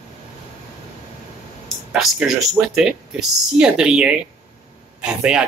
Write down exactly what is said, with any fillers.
Parce que je souhaitais que si Adrien avait à